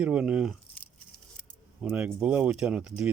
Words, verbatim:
Вона як була утягнута, дві